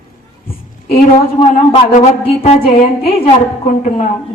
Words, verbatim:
ఈరోజు మనం భగవద్గీత జయంతి జరుపుకుంటున్నాం.